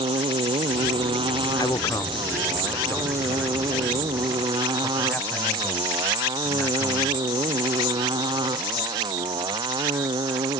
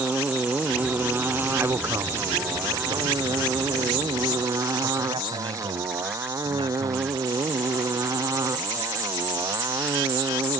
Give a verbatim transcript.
I will come. Don't you? Or perhaps I will go. Not knowing.